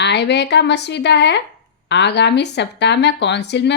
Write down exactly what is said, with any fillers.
आय व्यय का मसौदा है, आगामी सप्ताह में काउंसिल में